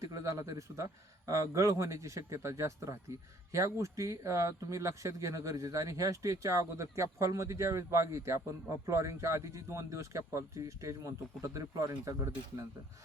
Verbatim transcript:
तिकडे झाला तरी सुद्धा गळ होण्याची शक्यता जास्त राहते. ह्या गोष्टी तुम्ही लक्षात घेणं गरजेचं. आणि ह्या स्टेजच्या अगोदर कॅपफॉलमध्ये ज्यावेळेस बाग येते, आपण फ्लॉरिंगच्या आधीची दोन दिवस कॅपफॉलची स्टेज म्हणतो, कुठंतरी फ्लॉरिंगचा गड दिसल्यानंतर